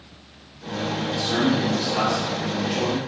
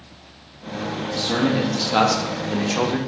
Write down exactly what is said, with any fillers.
sermon in Wisconsin for the children.